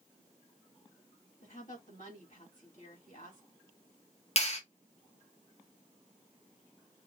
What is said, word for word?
But how about the money, Patsy dear? He asked.